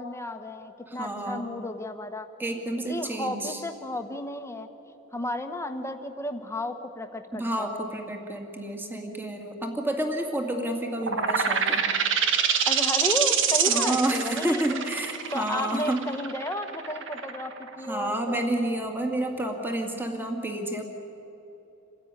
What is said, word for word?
में आ गए हैं, कितना अच्छा हाँ, मूड हो गया हमारा। एकदम से क्योंकि चेंज। हॉबी सिर्फ हॉबी नहीं है, हमारे ना अंदर के पूरे भाव को प्रकट करती भाव है। को प्रकट करती है, सही कह रहे हो। आपको पता है मुझे फोटोग्राफी का भी बड़ा शौक है। अरे अरे, सही हाँ। बात है, अरे तो आपने हाँ। कहीं गए हो, आपने कहीं फोटोग्राफी की हो हाँ, तो? मैंने लिया हुआ है, मेरा प्रॉपर इंस्टाग्राम पेज है।